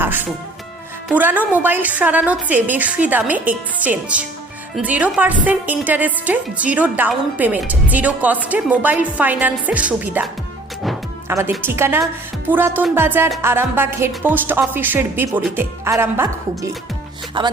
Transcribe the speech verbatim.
আসুন। পুরানো মোবাইল সারানোর চেয়ে বেশি দামে এক্সচেঞ্জ, জিরো পার্সেন্ট ইন্টারেস্টে, zero down payment, zero কস্টে mobile ফাইন্যান্সের সুবিধা। আমাদের ঠিকানা পুরাতন বাজার, আরামবাগ হেডপোস্ট অফিসের বিপরীতে, আরামবাগ, হুগলি।